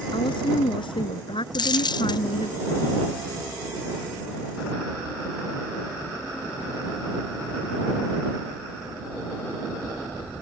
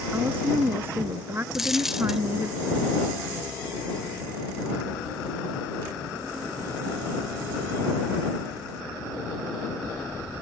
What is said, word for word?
Allison and Leslie were back within the time they had planned.